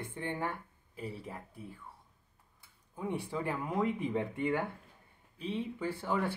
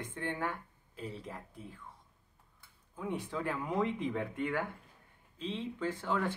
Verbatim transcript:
Estrena El Gatito, una historia muy divertida y pues ahora sí